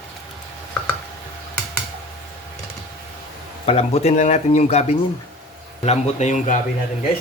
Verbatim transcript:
Palambutin lang natin yung gabi niyan. Lambot na yung gabi natin guys.